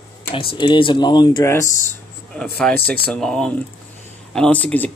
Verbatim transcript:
As it is a long dress, uh, five six along. I don't think it's